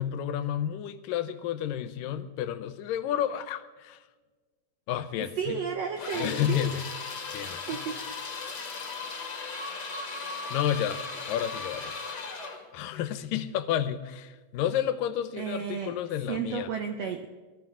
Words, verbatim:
Un programa muy clásico de televisión, pero no estoy seguro. Ah, bien, Sí, sí. era ese. Bien, bien. No, ya, ahora sí ya valió. Ahora sí ya valió. No sé lo cuántos tiene artículos Eh, en la ciento mía. cuarenta y